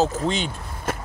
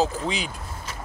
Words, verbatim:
Weed.